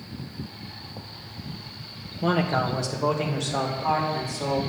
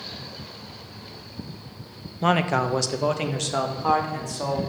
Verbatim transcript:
Monica was devoting herself heart and soul